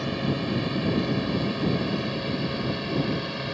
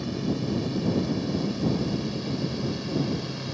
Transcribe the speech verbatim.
(no speech)